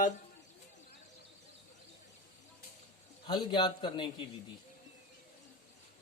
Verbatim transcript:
हल ज्ञात करने की विधि।